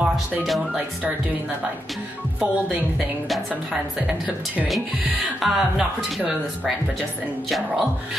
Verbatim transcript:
wash, they don't like start doing the like folding thing that sometimes they end up doing. Um, not particularly this brand, but just in general.